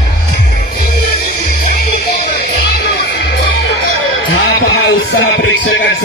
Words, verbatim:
Napakahusap, prediction